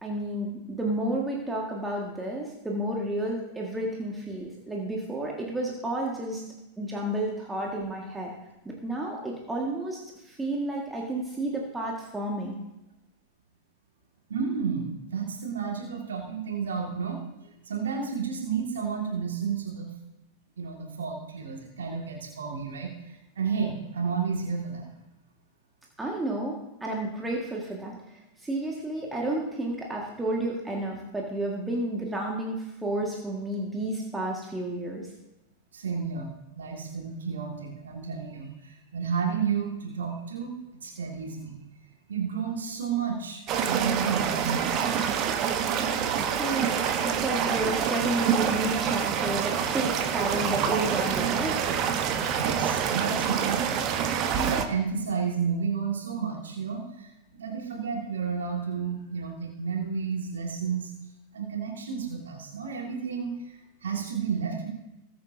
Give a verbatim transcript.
I mean, the more we talk about this, the more real everything feels. Like before, it was all just jumbled thought in my head, but now it almost feel like I can see the path forming. Hmm, that's the magic of talking things out, no? Sometimes we just need someone to listen so the, you know, the fog clears. It kind of gets foggy, right? And hey, I'm always here for that. I know, and I'm grateful for that. Seriously, I don't think I've told you enough, but you have been grounding force for me these past few years. Same here. Life's been chaotic, I'm telling you. But having you to talk to, it steadies me. You've grown so much. Thanks. It's like you're getting me a new chapter that keeps carrying the old one. Emphasize moving on so much, you know, that we forget we're allowed to, you know, take memories, lessons, and connections with us. Not everything has to be left